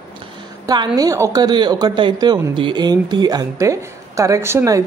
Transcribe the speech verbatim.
కానీ ఒకరి ఒకటైతే ఉంది, ఏంటి అంటే కరెక్షన్ అయితే